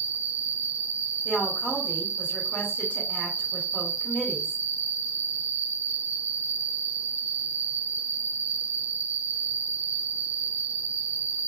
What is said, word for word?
The alcalde was requested to act with both committees.